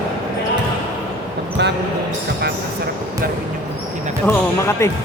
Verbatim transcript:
Bagong doon kapag sarap lagi yung kinakatawa. Oo, Makati.